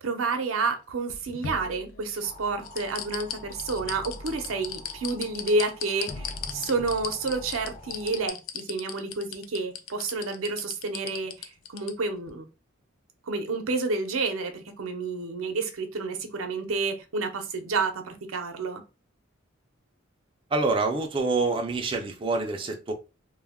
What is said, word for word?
provare a consigliare questo sport ad un'altra persona, oppure sei più dell'idea che sono solo certi eletti, chiamiamoli così, che possono davvero sostenere comunque un, come, un peso del genere, perché come mi, mi hai descritto non è sicuramente una passeggiata praticarlo. Allora, ho avuto amici al di fuori del setto